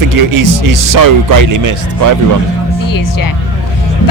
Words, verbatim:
I think he's he's so greatly missed by everyone. He is, yeah.